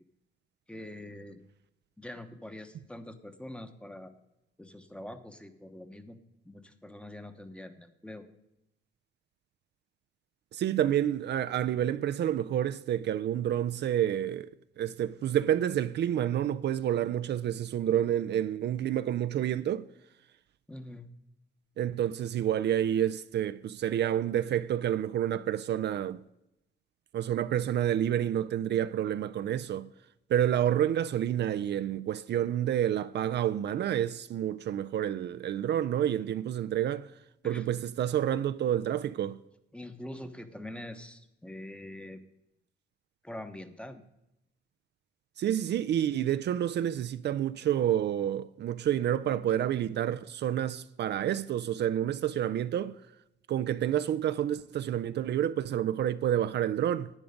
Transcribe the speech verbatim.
que ya no ocuparías tantas personas para esos trabajos y por lo mismo muchas personas ya no tendrían empleo. Sí, también a, a nivel empresa, a lo mejor este, que algún dron se, este, pues dependes del clima, ¿no? No puedes volar muchas veces un dron en, en un clima con mucho viento. Ujú. Entonces, igual y ahí, este, pues sería un defecto que a lo mejor una persona, o sea, una persona delivery no tendría problema con eso. Pero el ahorro en gasolina y en cuestión de la paga humana es mucho mejor el, el dron, ¿no? Y en tiempos de entrega, porque pues te estás ahorrando todo el tráfico. Incluso que también es eh, proambiental. Sí, sí, sí, y de hecho no se necesita mucho, mucho dinero para poder habilitar zonas para estos, o sea, en un estacionamiento, con que tengas un cajón de estacionamiento libre, pues a lo mejor ahí puede bajar el dron.